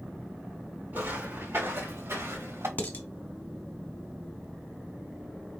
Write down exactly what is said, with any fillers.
(no speech)